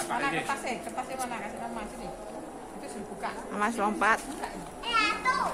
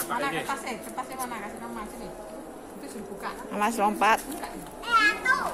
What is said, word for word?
Mana kertasnya? Kertasnya mana? Kasih nama sini. Itu sudah buka. Mas lompat. Eh, tuh.